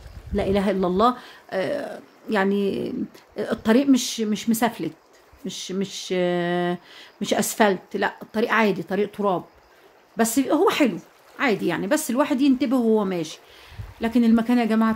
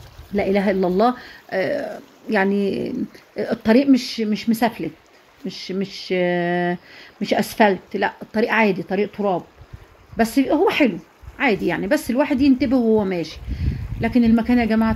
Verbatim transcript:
لا اله الا الله. آه يعني الطريق مش مش مسافلت، مش مش آه مش اسفلت، لا الطريق عادي، طريق تراب، بس هو حلو عادي يعني، بس الواحد ينتبه وهو ماشي. لكن المكان يا جماعه